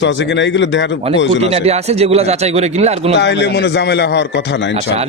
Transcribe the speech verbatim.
আছে কিনা এইগুলো দেখার প্রয়োজন আছে, অনেক খুঁটিনাটি আছে যেগুলো যাচাই করে কিনলে আর কোনো তাইলে মনে ঝামেলা হওয়ার কথা না ইনশাআল্লাহ।